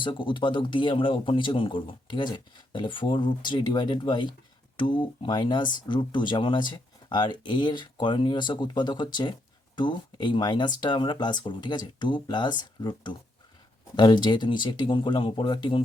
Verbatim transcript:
উৎপাদক দিয়ে আমরা ওপর নিচে গুণ করব, ঠিক আছে। তাহলে four root three divided by two minus root two যেমন আছে, আর এর করণীয়সক উৎপাদক হচ্ছে টু, এই মাইনাসটা আমরা প্লাস করব, ঠিক আছে, টু প্লাস রুট টু। তাহলে যেহেতু নিচে একটি গুণ করলাম ওপরেও একটি গুণ